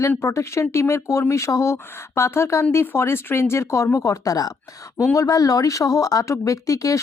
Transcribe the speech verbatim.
Protection টিমের কর্মী সহ পাথারকান্দি ফরেস্ট রেঞ্জের কর্মকর্তারা। মঙ্গলবার লরি সহ আটক ব্যক্তিকে